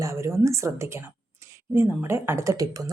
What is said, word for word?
എല്ലാവരും ഒന്ന് ശ്രദ്ധിക്കണം. ഇനി നമ്മുടെ അടുത്ത ടിപ്പ്